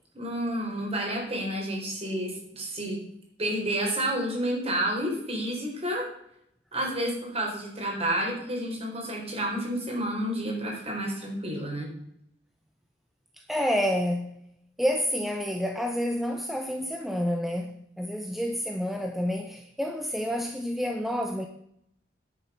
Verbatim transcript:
Não, não vale a pena a gente se, se perder a saúde mental e física, às vezes por causa de trabalho, porque a gente não consegue tirar um fim de semana, um dia pra ficar mais tranquila, né? É. E assim, amiga, às vezes não só fim de semana, né? Às vezes dia de semana também. Eu não sei, eu acho que devia nós,